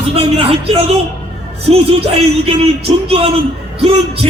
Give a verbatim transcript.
수당이라 할지라도 소수자의 의견을 존중하는 그런